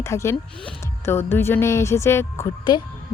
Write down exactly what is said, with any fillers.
থাকেন। তো দুইজনে এসেছে ঘুরতে